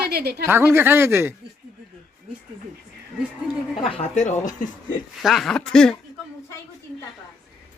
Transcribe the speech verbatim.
ঠাকুরকে খাইয়ে দে। হাতের অবস্থা হাতে